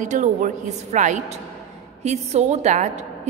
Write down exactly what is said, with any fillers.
little over his fright, he saw that